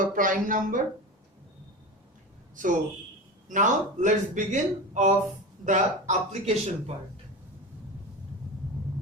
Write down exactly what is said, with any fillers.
a prime number. So now let's begin of the application part.